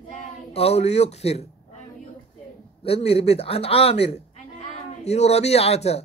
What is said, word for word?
أو ليكثر. Let me repeat. عن عامر بن ربيعة